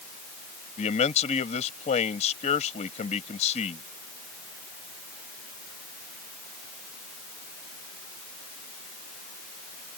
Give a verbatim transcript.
The immensity of this plain scarcely can be conceived.